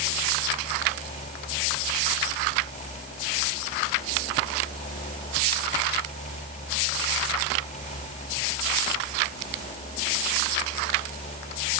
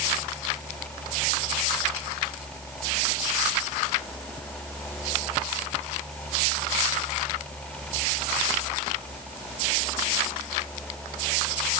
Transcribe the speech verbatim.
(no speech)